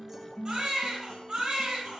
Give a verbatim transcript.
(no speech)